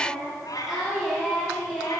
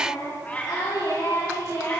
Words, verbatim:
(no speech)